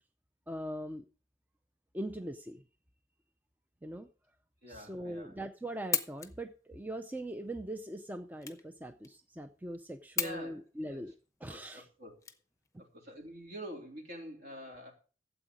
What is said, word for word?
um, intimacy, you know. Yeah, So yeah. that's what I had thought. But you're saying even this is some kind of a sapio- Yeah, sapiosexual yes, level. of course, of course. Uh, You know, we can. Uh,